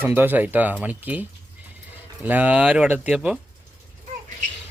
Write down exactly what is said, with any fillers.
സന്തോഷമായിട്ടാ മണിക്ക് എല്ലാവരും അവിടെ എത്തിയപ്പോൾ